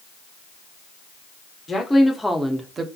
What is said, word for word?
Jacqueline of Holland, the